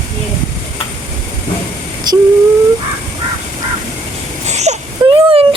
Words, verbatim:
Ching. Ayun.